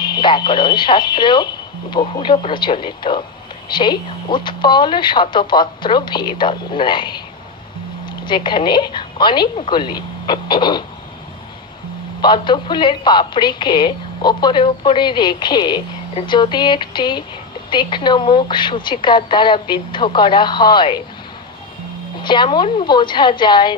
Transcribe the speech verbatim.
ব্যাকরণ শাস্ত্রেও বহুল প্রচলিত সেই উৎপল শতপত্র ভেদন ন্যায়, যেখানে অনেকগুলি পদ্মফুলের পাপড়িকে ওপরে ওপরে রেখে যদি একটি তীক্ষ্ণ মুখ সূচিকার দ্বারা বিদ্ধ করা হয়, যেমন বোঝা যায়